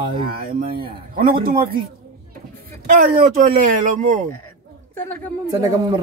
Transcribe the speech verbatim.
Hayi manya. Ona ukuthi ungafi. Ayo tswelelo mo. Tsena ka mo.